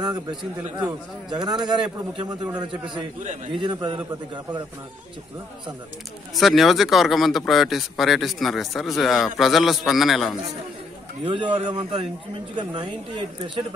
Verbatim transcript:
Blessing తెలుపుతూ జగనన్న గారే ఎప్పుడు ముఖ్యమంత్రి ఉండాలని చెప్పేసి గిరిజన ప్రజలు ప్రతి గడప గడపన చెప్తున్న సందర్భం. సార్ నియోజకవర్గం అంతా పర్యటిస్తున్నారు కదా సార్, ప్రజల్లో స్పందన ఎలా ఉంది సార్? నియోజకవర్గం అంతా ఇంచుమించుగా నైన్టీ ఎయిట్ పర్సెంట్